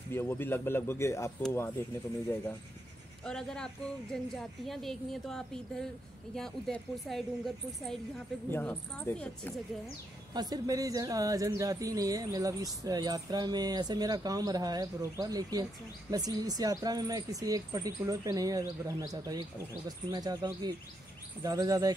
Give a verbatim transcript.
भी है वो भी लगभग लगभग आपको वहाँ देखने को मिल जाएगा। और अगर आपको जनजातियाँ देखनी है तो आप इधर या उदयपुर साइड, डूंगरपुर साइड यहाँ पे घूमिए, काफी अच्छी जगह है। हाँ, सिर्फ मेरी जनजाति नहीं है, मतलब इस यात्रा में ऐसे मेरा काम रहा है प्रॉपर, लेकिन अच्छा। बस इस यात्रा में मैं किसी एक पर्टिकुलर पे नहीं रहना चाहता, एक फोकस मैं चाहता हूँ कि ज़्यादा से ज़्यादा